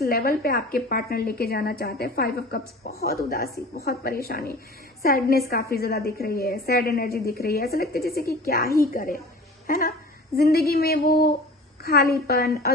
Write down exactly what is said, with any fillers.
Level पे आपके partner लेके जाना चाहते हैं। फाइव ऑफ कप्स, बहुत उदासी, बहुत परेशानी, सैडनेस काफी ज्यादा दिख रही है, सैड एनर्जी दिख रही है, ऐसा लगता है जैसे कि क्या ही करे, है ना। जिंदगी में वो खालीपन,